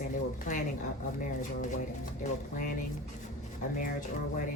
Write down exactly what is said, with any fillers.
And they were planning a, a marriage or a wedding. They were planning a marriage or a wedding.